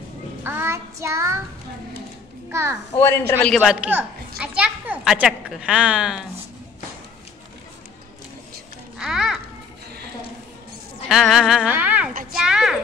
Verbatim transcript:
over interval के बाद की अचक अचक हाँ हाँ हाँ हाँ हाँ